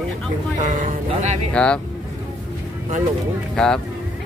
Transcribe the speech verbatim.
ยืมตานะครับมาหลงครับ